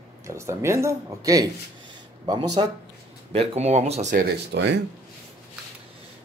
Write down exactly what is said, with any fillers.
¿Ya lo están viendo? Ok. Vamos a ver cómo vamos a hacer esto, ¿eh?